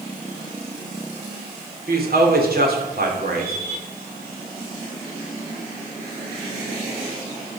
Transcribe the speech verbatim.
Use always just, replied Grace.